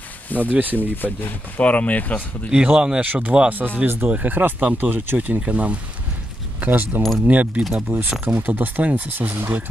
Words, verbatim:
На две семьи поддержим. Парами якраз ходить. И главное, что два со звездой. Как раз там тоже четенько нам, каждому не обидно будет, что кому-то достанется со звездой.